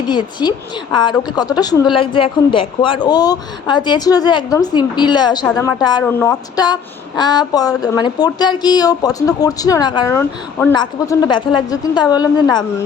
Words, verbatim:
দিয়েছি। আর ওকে কতটা সুন্দর লাগছে এখন দেখো। আর ও চেয়েছিল যে একদম সিম্পল সাদামাটা, আর ওর নথটা মানে পরতে আর কি ও পছন্দ করছিল না, কারণ ওর নাকে প্রচণ্ড ব্যথা লাগছে। কিন্তু আমি বললাম যে না,